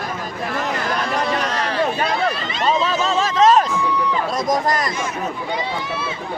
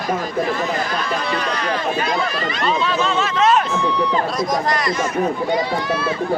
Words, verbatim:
Bawa, bawa, bawa, terus. Terobosan.